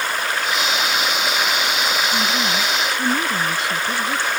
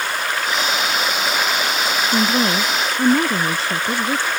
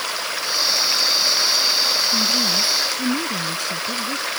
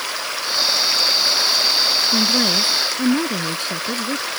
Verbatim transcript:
And there, another old shepherd was